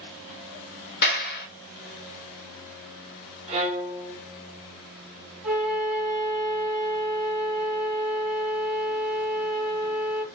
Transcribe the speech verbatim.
(no speech)